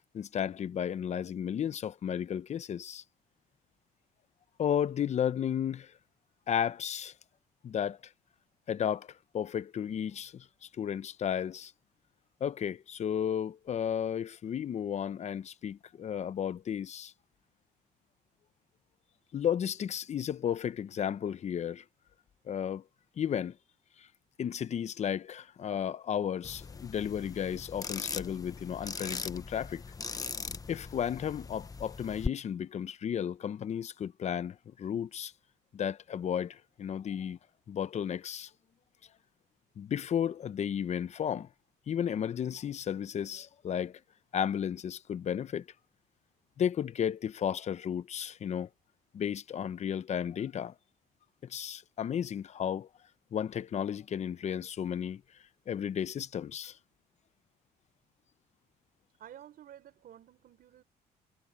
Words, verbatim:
instantly by analyzing millions of medical cases, or the learning apps that adapt perfect to each student styles. Okay, so uh, if we move on and speak uh, about this, logistics is a perfect example here. Uh, Even in cities like uh, ours, delivery guys often struggle with you know unpredictable traffic. If quantum op- optimization becomes real, companies could plan routes that avoid you know the bottlenecks before they even form. Even emergency services like ambulances could benefit. They could get the faster routes, you know, based on real time data. It's amazing how one technology can influence so many everyday systems. I also read that quantum computers